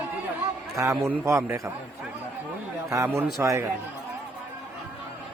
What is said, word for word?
ทามุนพร้อมได้ครับทามุนซอยกัน